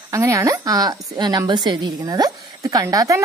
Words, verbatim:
അങ്ങനെയാണ് ആ നമ്പേഴ്സ് എഴുതിയിരിക്കുന്നത്. ഇത് കണ്ടാൽ തന്നെ